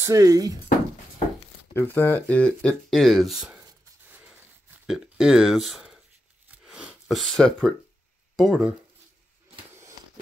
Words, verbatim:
see if that is, it is, it is a separate border.